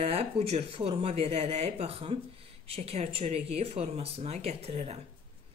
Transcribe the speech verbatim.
bu cür forma verərək, baxın, şəkər çörəyi formasına gətirirəm.